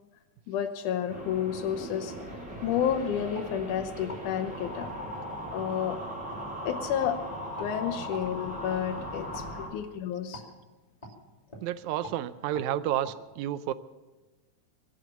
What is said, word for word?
Vulture who sources more really fantastic pancetta. Uh, it's a twin shale, but it's pretty close. That's awesome. I will have to ask you for